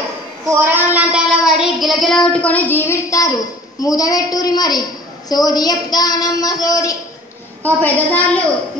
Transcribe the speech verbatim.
పోరగాళ్ళంతా అలా పడి గిలగిల కొట్టుకొని జీవిస్తారు. మూత పెట్టురి మరి. సోది చెప్తానమ్మ సోది. ఓ పెద్దసార్లు